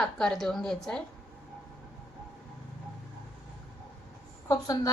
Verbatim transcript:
आकार देऊन घ्यायचा आहे. खूप सुंदर